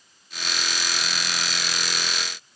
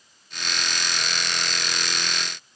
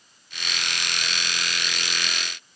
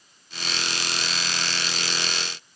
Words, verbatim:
(no speech)